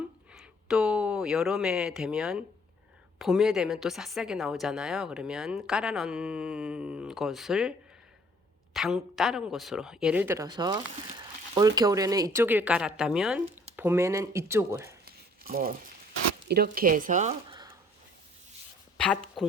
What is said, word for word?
또 여름에 되면 봄에 되면 또 싹싹이 나오잖아요. 그러면 깔아놓은 것을 당 다른 곳으로, 예를 들어서 올 겨울에는 이쪽을 깔았다면 봄에는 이쪽을 뭐 이렇게 해서 밭 공